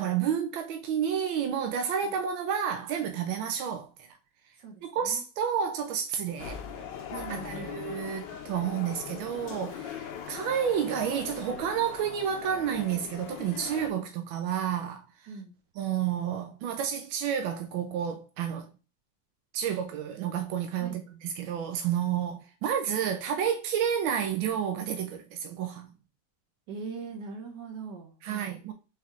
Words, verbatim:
ほら、文化的にもう出されたものは全部食べましょうってな。そうです残ね。すとちょっと失礼に当たるとは思うんですけど、海外、ちょっと他の国わかんないんですけど、特に中国とかは、うん。もう、まあ私、中学、高校、あの、中国の学校に通っはい。てたんですけど、その、まず食べきれない量が出てくるんですよ、ご飯。ええ、なるほど。はい。はい。もう